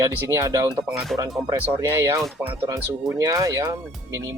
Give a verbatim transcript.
Ya, di sini ada untuk pengaturan kompresornya ya, untuk pengaturan suhunya ya, minimum